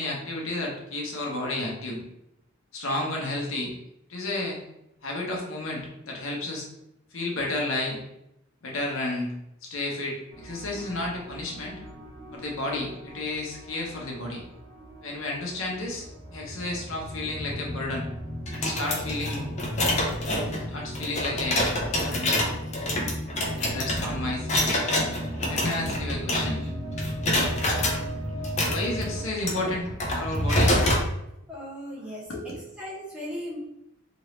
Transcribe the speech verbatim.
activity that keeps our body active, strong and healthy. It is a habit of movement that helps us feel better life, better and stay fit. Exercise is not a punishment for the body, it is care for the body. When we understand this, exercise stop feeling like a burden and start feeling starts feeling like a that's from my side. Let me ask you a question. Why is exercise important for our body? Uh, yes, exercise is very